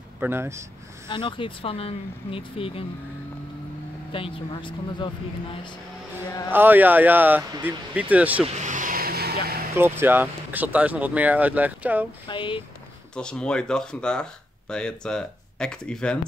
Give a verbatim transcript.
super nice. En nog iets van een niet-vegan tentje, maar ze vonden het wel veganize. Ja. Oh ja, ja, die bietensoep. Ja. Klopt, ja. Ik zal thuis nog wat meer uitleggen. Ciao. Bye. Het was een mooie dag vandaag bij het uh, A C T event.